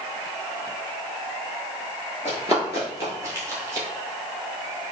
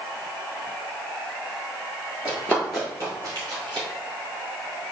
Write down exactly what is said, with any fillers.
(no speech)